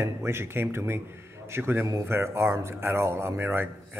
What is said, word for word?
And when she came to me, she couldn't move her arms at all. I mean, like